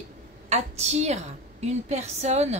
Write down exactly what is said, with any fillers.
attire une personne